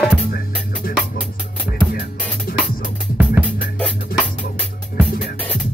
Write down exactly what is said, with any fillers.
(no speech)